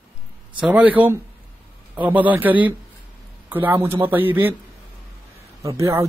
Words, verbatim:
السلام عليكم، رمضان كريم، كل عام وانتم طيبين. ربي يعاود